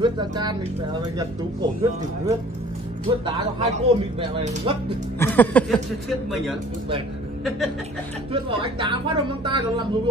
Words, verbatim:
Thuyết ra can thì mẹ mày nhặt tú cổ Thuyết thì Thuyết Thuyết đá cho hai côn thì mẹ mày ngất. Thuyết mình á? Thuyết vào anh đá phát trong tay nó làm